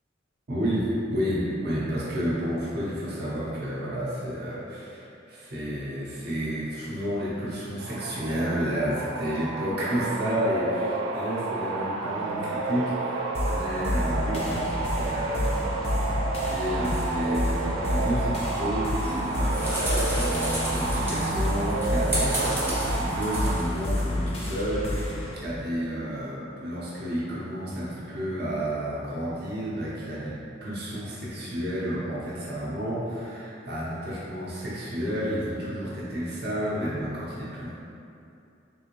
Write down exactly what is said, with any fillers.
Oui, oui, oui, parce que bon, Freud, il faut savoir que voilà, c'est euh, c'est c'est souvent les pulsions sexuelles. euh, C'était l'époque comme ça, et d'ailleurs, ça, il y avait eu pas mal de critiques. C'est euh, et euh, c'est en gros, c'est plutôt une, euh, une psychiatrie qui a qui veut simplement jouer tout seul, qui a des euh, lorsqu'il commence un petit peu à grandir, bah, qui a des pulsions sexuelles envers sa maman, a un attachement sexuel, il veut toujours téter le sein, même quand il est plus